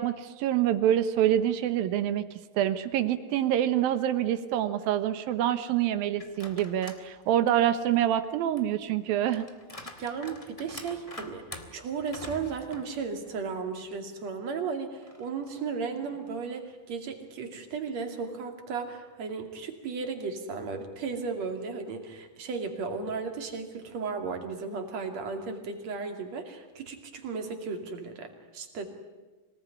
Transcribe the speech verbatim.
yapmak istiyorum ve böyle söylediğin şeyleri denemek isterim. Çünkü gittiğinde elinde hazır bir liste olması lazım. Şuradan şunu yemelisin gibi. Orada araştırmaya vaktin olmuyor çünkü. Yani bir de şey, hani çoğu restoran zaten Michelin starı almış restoranlar ama hani onun dışında random böyle gece iki üçte bile sokakta hani küçük bir yere girsen böyle bir teyze böyle hani şey yapıyor. Onlarda da şey kültürü var bu arada bizim Hatay'da, Antep'tekiler gibi küçük küçük meze kültürleri. İşte